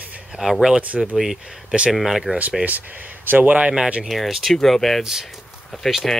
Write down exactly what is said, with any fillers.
uh, relatively the same amount of grow space. So what I imagine here is two grow beds, a fish tank,